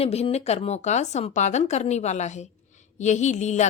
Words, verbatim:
भिन्न कर्मों का संपादन करने वाला है। यही लीला